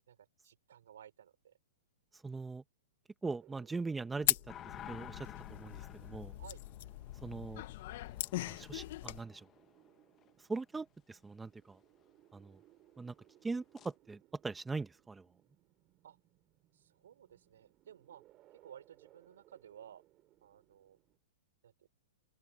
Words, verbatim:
なんか実感が湧いたので。その、結構、まあ、準備には慣れてきたって先ほどおっしゃってたと思うんですけども、はい。その、まあ、初心あ、なんでしょう。ソロキャンプってその、なんていうか、あの、ま、なんか危険とかってあったりしないんですか？あれは。あ、そうですね。でも、まあ、結構割と自分の中では、あの、なんていう